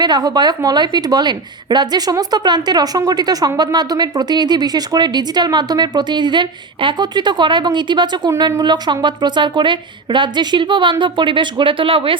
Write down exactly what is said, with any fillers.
আহ্বায়ক মলয় পিট বলেন, রাজ্যের সমস্ত প্রান্তের অসংগঠিত সংবাদ মাধ্যমের প্রতিনিধি, বিশেষ করে ডিজিটাল মাধ্যমের প্রতিনিধিদের একত্রিত করা এবং ইতিবাচক উন্নয়নমূলক সংবাদ প্রচার করে রাজ্যে শিল্পবান্ধব পরিবেশ গড়ে তোলা ওয়েস্ট